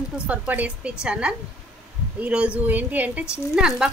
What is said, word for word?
To స్వల్ప డేస్పీ channel. ఈరోజు ఏంటి అంటే చిన్న అన్బాక్సింగ్